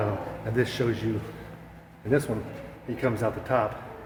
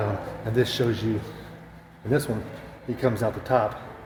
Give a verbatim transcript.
Uh, and this shows you, in this one, he comes out the top.